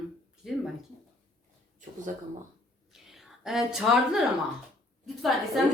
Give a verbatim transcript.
Gidelim belki. Çok uzak ama. Ee, çağırdılar ama. Lütfen Esen